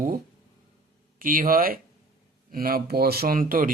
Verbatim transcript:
কি হয় না বসন্ত